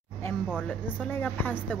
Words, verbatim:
embola. Zisoleka past the